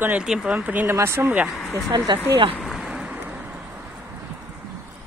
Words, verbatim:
Con el tiempo van poniendo más sombra, que falta hacía.